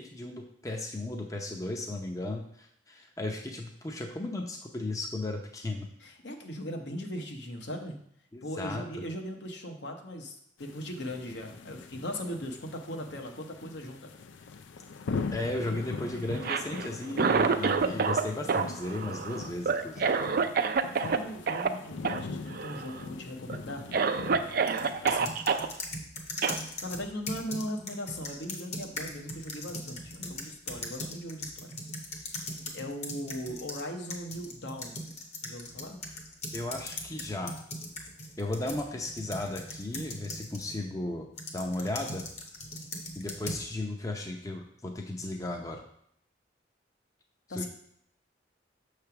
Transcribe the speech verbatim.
de um do P S um ou do P S dois, se eu não me engano. Aí eu fiquei tipo, puxa, como eu não descobri isso quando eu era pequeno? É, aquele jogo era bem divertidinho, sabe? Pô, eu joguei, eu Exato. joguei no PlayStation quatro, mas depois de grande já. Aí eu fiquei, nossa, meu Deus, quanta cor na tela, quanta coisa junta. É, eu joguei depois de grande recente, assim, e, e gostei bastante. Zerei umas duas vezes, inclusive. Falando, falando em combate, tem um jogo que eu vou te recomendar. Assim, na verdade, não é a melhor recomendação, é bem dizendo que é bom mesmo, que eu joguei bastante. É um jogo de história, eu gosto muito de jogo de história. É o Horizon New Dawn. Já ouviu falar? Eu acho que já. Eu vou dar uma pesquisada aqui, ver se consigo dar uma olhada, e depois te digo o que eu achei, que eu vou ter que desligar agora. Tá, Você-